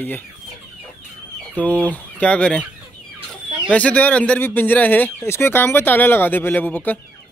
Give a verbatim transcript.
ये तो क्या करें। वैसे तो यार अंदर भी पिंजरा है, इसको एक काम का ताला लगा दे पहले अबू बकर।